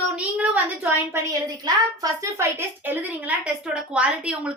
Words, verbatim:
So நீங்களும் வந்து join பண்ணி எழுதிக்கலாம். ஃபர்ஸ்ட் ஃபைவ் டெஸ்ட் எழுதுனீங்களா, டெஸ்டோட குவாலிட்டி உங்களுக்கு